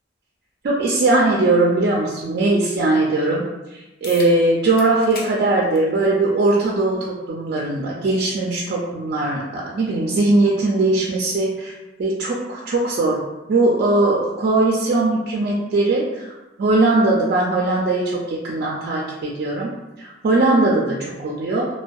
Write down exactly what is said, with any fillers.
Çok isyan ediyorum biliyor musun? Neye isyan ediyorum? Ee, coğrafya kaderdir. Böyle bir Orta Doğu toplumlarında, gelişmemiş toplumlarda, ne bileyim zihniyetin değişmesi e, çok çok zor. Bu e, koalisyon hükümetleri Hollanda'da, ben Hollanda'yı çok yakından takip ediyorum. Hollanda'da da çok oluyor.